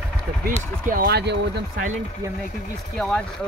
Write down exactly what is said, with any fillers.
तो बीस्ट इसकी आवाज़ है वो एकदम साइलेंट की हमने, क्योंकि इसकी आवाज़